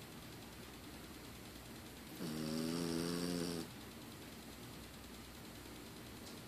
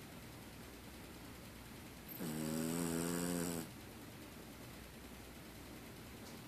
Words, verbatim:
(no speech)